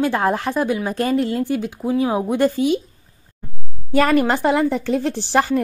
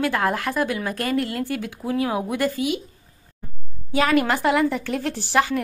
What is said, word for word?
على حسب المكان اللي انتي بتكوني موجودة فيه. يعني مثلا تكلفة الشحن